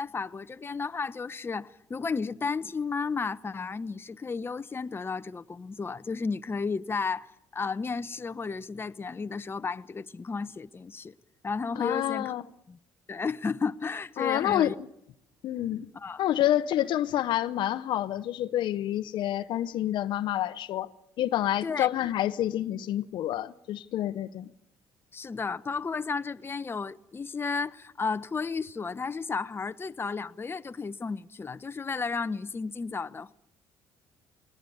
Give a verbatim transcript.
法国这边的话，就是如果你是单亲妈妈，反而你是可以优先得到这个工作，就是你可以在呃面试或者是在简历的时候把你这个情况写进去，然后他们会优先考。啊、对，啊，那我嗯，那我觉得这个政策还蛮好的，就是对于一些单亲的妈妈来说，因为本来照看孩子已经很辛苦了，就是对对对。是的，包括像这边有一些呃托育所，它是小孩最早两个月就可以送进去了，就是为了让女性尽早的